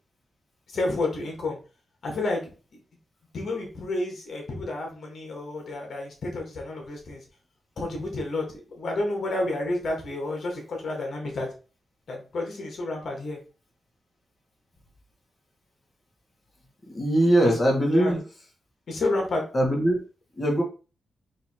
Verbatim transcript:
self-worth to income. I feel like the way we praise uh, people that have money or they are, they are in status and all of those things contribute a lot. Well, I don't know whether we are raised that way or it's just a cultural dynamic that that because this thing is so rampant here. Yes, I Yeah, believe. it's so rampant. I believe. Yeah, go.